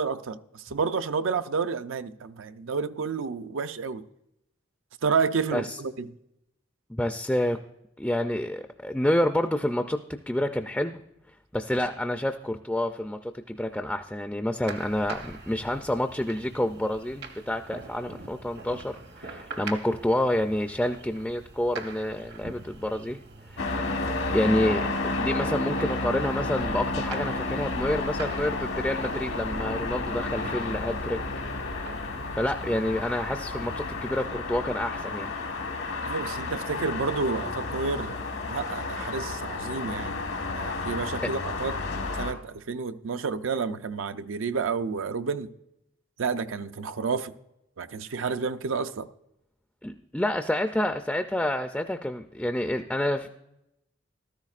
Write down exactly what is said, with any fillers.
اكتر، بس برضه عشان هو بيلعب في الدوري الالماني، فاهم؟ يعني الدوري كله وحش قوي. بس إنت رايك ايه في الموضوع بس ده؟ بس آه، يعني نوير برضو في الماتشات الكبيرة كان حلو. بس لا، انا شايف كورتوا في الماتشات الكبيرة كان احسن. يعني مثلا انا مش هنسى ماتش بلجيكا والبرازيل بتاع كأس عالم ألفين وتمنتاشر، لما كورتوا يعني شال كمية كور من لعيبة البرازيل. يعني دي مثلا ممكن اقارنها مثلا باكتر حاجة انا فاكرها بنوير، مثلا نوير ضد ريال مدريد لما رونالدو دخل في الهاتريك. فلا يعني انا حاسس في الماتشات الكبيرة كورتوا كان احسن يعني. ايوه بس انت افتكر برضه لقطات نوير، لا حارس عظيم يعني. في باشا كده لقطات سنة ألفين واتناشر وكده لما كان مع ريبيري بقى وروبن، لا ده كان كان خرافي. ما كانش في حارس بيعمل كده اصلا. لا، ساعتها ساعتها ساعتها كان يعني ال- انا